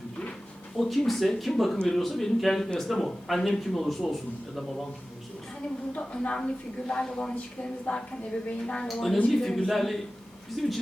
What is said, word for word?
O kimse, kim bakım veriyorsa benim kendi nesnem o. Annem kim olursa olsun ya da babam kim olursa olsun. Hani burada önemli figürlerle olan ilişkilerimiz derken ebeveynlerle olan önemli ilişkilerimiz... Önemli figürlerle bizim için